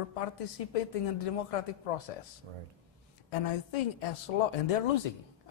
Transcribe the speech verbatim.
participating in the democratic process. Right. And I think as long, and they're losing.